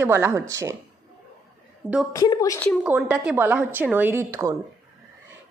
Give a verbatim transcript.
বলা হচ্ছে? দক্ষিণ পশ্চিম কোণটাকে বলা হচ্ছে নৈঋত কোণ।